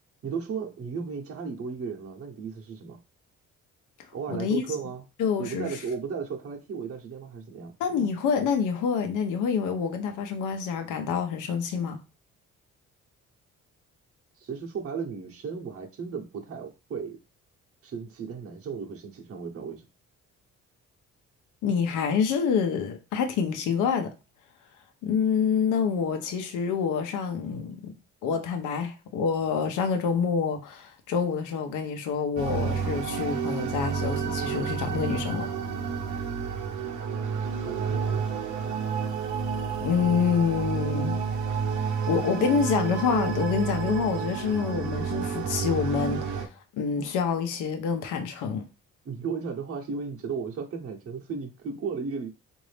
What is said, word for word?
你都说你愿不愿意家里多一个人了，那你的意思是什么？偶尔我来做的意思客吗？就是我不在的时候，我不在的时候，他来替我一段时间吗？还是怎么样？那你会，那你会，那你会因为我跟他发生关系而感到很生气吗？其实说白了，女生我还真的不太会生气，但是男生我就会生气，虽然我也不知道为什么。你还是还挺奇怪的。嗯，那我其实我上，我坦白，我上个周末周五的时候，我跟你说我是去朋友家休息，其实我去找那个女生了。嗯，我我跟你讲这话，我跟你讲这个话，我觉得是因为我们是夫妻，我们嗯需要一些更坦诚。你跟我讲这话是因为你觉得我需要更坦诚，所以你隔过了一个礼